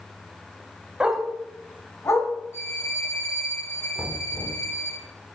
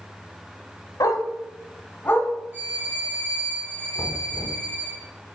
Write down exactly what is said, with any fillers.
(no speech)